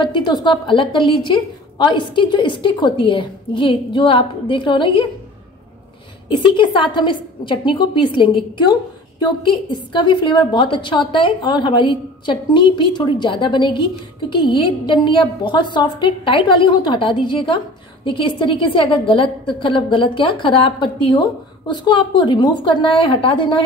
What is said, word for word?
पत्ती तो उसको आप अलग कर लीजिए और इसकी जो स्टिक होती है, ये जो आप देख रहे हो ना, ये इसी के साथ हम इस चटनी को पीस लेंगे। क्यों? क्योंकि इसका भी फ्लेवर बहुत अच्छा होता है और हमारी चटनी भी थोड़ी ज़्यादा बनेगी। क्योंकि ये डंडियाँ बहुत सॉफ्ट है, टाइट वाली हो तो हटा दीजिएगा। देखिए इस तरीके से, अगर गलत मतलब गलत क्या खराब पत्ती हो उसको आपको रिमूव करना है, हटा देना है।